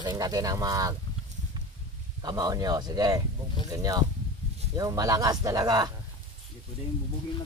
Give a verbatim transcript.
Kasing natin ang mga kamao nyo. Sige, bugbugin nyo. Yung malakas talaga. Hindi pwedeng bubugin na